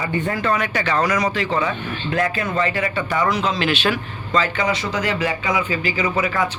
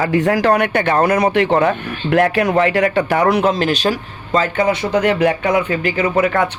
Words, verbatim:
আর ডিজাইনটা অনেকটা গাউনের মতোই করা, ব্ল্যাক অ্যান্ড হোয়াইটের একটা দারুণ কম্বিনেশন। হোয়াইট কালার সুতা দিয়ে ব্ল্যাক কালার ফেব্রিকের উপরে কাজ